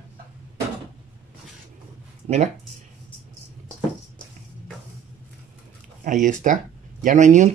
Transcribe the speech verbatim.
Mira. Ahí está. Ya no hay ni un